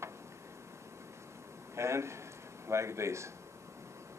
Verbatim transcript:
and like this.